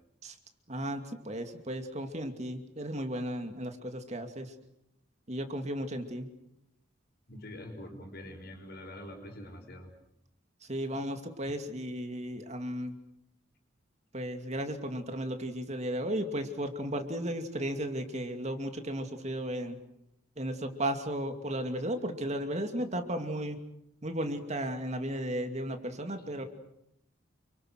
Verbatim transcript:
Ah, sí puedes, sí puedes, confío en ti. Eres muy buena en, en las cosas que haces y yo confío mucho en ti. Muchas gracias por confiar en mí, amigo, la verdad lo aprecio demasiado. Sí, vamos, tú puedes y am, pues gracias por contarme lo que hiciste el día de hoy y pues por compartir esas experiencias de que lo mucho que hemos sufrido en, en nuestro paso por la universidad, porque la universidad es una etapa muy, muy bonita en la vida de, de una persona, pero